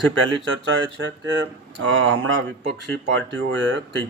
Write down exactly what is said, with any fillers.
થી પહેલી ચર્ચા એ છે કે હમણાં વિપક્ષી પાર્ટીઓએ કંઈક